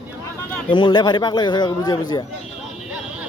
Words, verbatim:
এই মূল্যে ভারি পাক লাগে বুঝিয়া বুঝিয়া